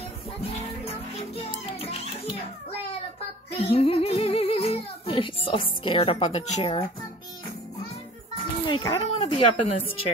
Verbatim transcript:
You're so scared up on the chair. I'm like, I don't want to be up in this chair.